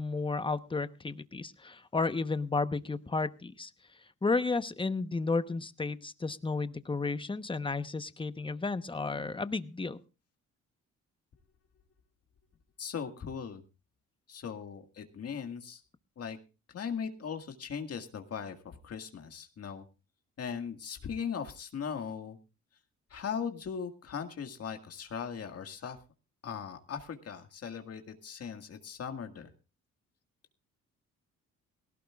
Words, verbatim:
more outdoor activities or even barbecue parties. Whereas in the northern states, the snowy decorations and ice skating events are a big deal. So cool. So it means like climate also changes the vibe of Christmas, no? And speaking of snow, how do countries like Australia or South uh, Africa celebrate it since it's summer there?